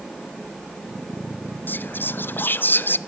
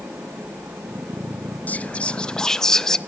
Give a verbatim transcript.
It's